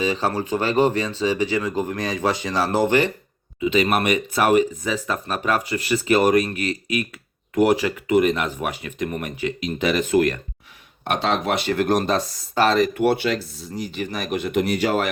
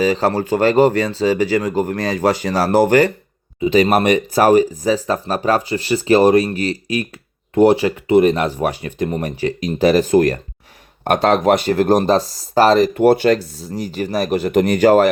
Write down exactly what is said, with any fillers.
hamulcowego, więc będziemy go wymieniać właśnie na nowy. Tutaj mamy cały zestaw naprawczy, wszystkie o-ringi i tłoczek, który nas właśnie w tym momencie interesuje. A tak właśnie wygląda stary tłoczek. Z nic dziwnego, że to nie działa.